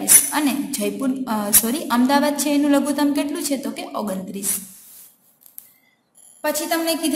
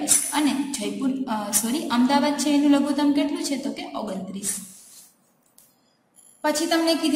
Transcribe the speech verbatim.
અને જયપુર સોરી અમદાવાદ છે એનું લઘુત્તમ કેટલું છે તો કે ઓગણત્રીસ. પછી તમને કીધું